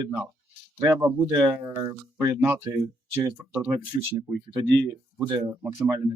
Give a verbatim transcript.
Треба буде поєднати через дротове підключення пульт, і тоді буде максимально